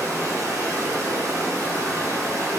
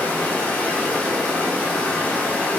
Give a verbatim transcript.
(no speech)